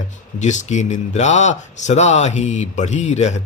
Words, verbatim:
जिसकी निंद्रा सदा ही बढ़ी रहती